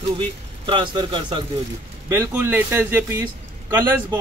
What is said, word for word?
Through भी transfer कर सकते हो जी। बिल्कुल लेटेस्ट जे पीस कलर्स